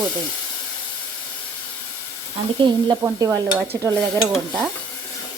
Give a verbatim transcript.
పోతుంది. అందుకే ఇండ్ల పొంటి వాళ్ళు వచ్చేటోళ్ళ దగ్గర కొంటా.